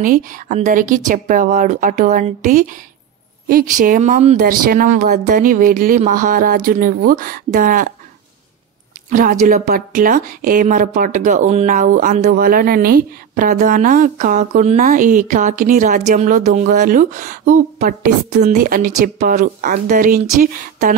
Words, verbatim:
అని అందరికీ చెప్పేవాడు. అటువంటి ఈ క్షేమం దర్శనం వద్దని వెళ్ళి మహారాజు నువ్వు ద రాజుల పట్ల ఏమరపాటుగా ఉన్నావు, అందువలనని ప్రధాన కాకుండా ఈ కాకిని రాజ్యంలో దొంగలు పట్టిస్తుంది అని చెప్పారు. అంతరించి తన